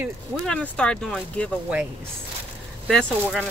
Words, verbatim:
We're going to start doing giveaways. That's what we're going to